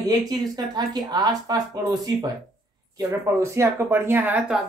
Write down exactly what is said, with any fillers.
एक चीज उसका था कि आसपास पड़ोसी पर, कि अगर पड़ोसी आपका बढ़िया है तो आप